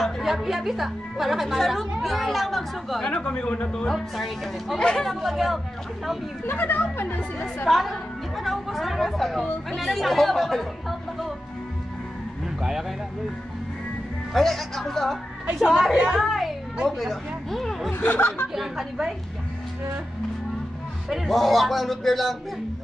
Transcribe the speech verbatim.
Ya bisa. Para kay Mala. Sa root beer lang magsugod. Ano kami una to? Oh, sorry kami. Okay lang mag-help. Nakadaog pa na sila sa... Hindi pa naubos na sa pool. Ay, meron na help na ko. Kaya kayo na, Luis. Ay, ay, ako sa ha? Ay, sorry! Okay lang. Kanibay? Wow, ako ang root beer lang.